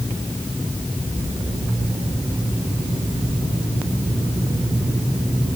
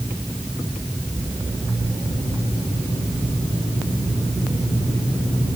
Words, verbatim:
(no speech)